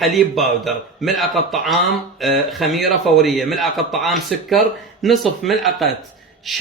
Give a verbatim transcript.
حليب باودر، ملعقة طعام خميرة فورية، ملعقة طعام سكر، نصف ملعقة